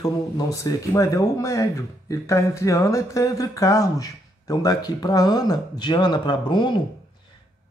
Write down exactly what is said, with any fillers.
que eu não, não sei aqui, mas é o médio. Ele está entre Ana e está entre Carlos. Então daqui para Ana, de Ana para Bruno,